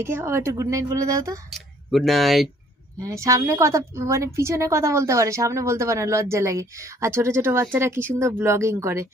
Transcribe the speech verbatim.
দেখে ও একটু good night বলে দাও তো। Good night. হ্যাঁ, সামনে কথা মানে পিছনে কথা বলতে পারে, সামনে বলতে পারে না, লজ্জা লাগে। আর ছোট ছোট বাচ্চারা কি সুন্দর ব্লগিং করে।